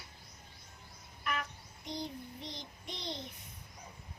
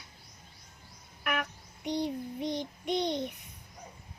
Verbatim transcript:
Activities.